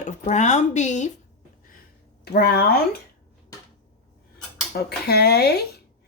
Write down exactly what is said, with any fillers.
of ground beef, browned. Okay,